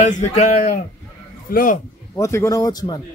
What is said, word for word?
Guys, Mikaya, Flo, what you gonna watch, man?